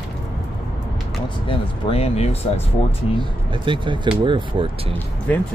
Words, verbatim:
Once again, it's brand new, size fourteen. I think I could wear a fourteen. Vintage.